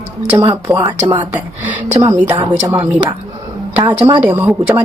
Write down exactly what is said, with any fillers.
ကျမဘွားကျမတက်ကျမမိသားစုကျမမိပါဒါကကျမတည်းမဟုတ်ဘူးကျမ